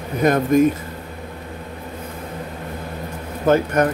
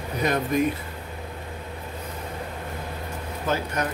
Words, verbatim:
We have the light pack